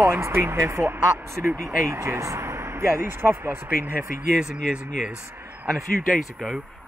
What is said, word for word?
Line's been here for absolutely ages. Yeah, these traffic lights have been here for years and years and years. And a few days ago,